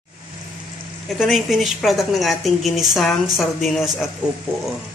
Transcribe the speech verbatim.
Ito na yung finished product ng ating ginisang sardinas at upo.